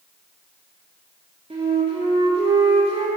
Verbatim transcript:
(no speech)